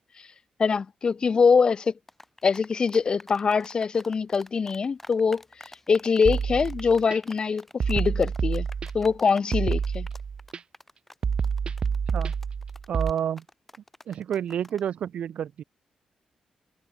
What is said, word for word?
है ना? क्योंकि वो ऐसे ऐसे किसी ज पहाड़ से ऐसे तो निकलती नहीं है, तो वो एक लेक है जो व्हाइट नाइल को फीड करती है, तो वो कौन-सी लेक है? अच्छा। अ, ऐसी कोई लेक है जो इसको फीड करती है?